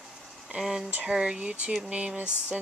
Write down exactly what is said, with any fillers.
and her YouTube name is